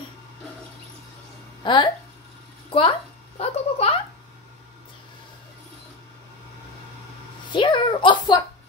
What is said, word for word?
Hein? Quoi? Quoi, quoi, quoi, quoi? Oh fuck!